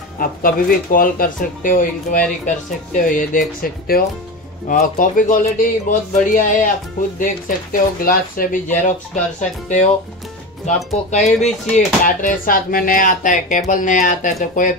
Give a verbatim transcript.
आप कभी भी कॉल कर सकते हो, इंक्वायरी कर सकते हो। ये देख सकते हो कॉपी क्वालिटी बहुत बढ़िया है, आप खुद देख सकते हो। ग्लास से भी जेरोक्स कर सकते हो। तो आपको कहीं भी चाहिए, कार्ट्रेज साथ में नहीं आता है, केबल नहीं आता है, तो कोई